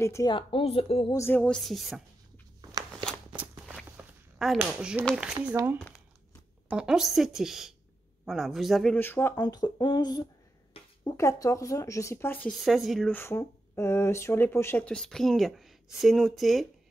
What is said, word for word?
Elle était à onze euros zéro six. Alors, je l'ai prise en, en onze C T. Voilà, vous avez le choix entre onze ou quatorze. Je ne sais pas si seize ils le font. Euh, sur les pochettes Spring, c'est noté.